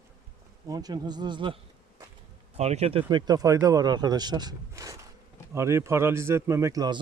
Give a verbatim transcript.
Onun için hızlı hızlı hareket etmekte fayda var arkadaşlar. Arıyı paralize etmemek lazım.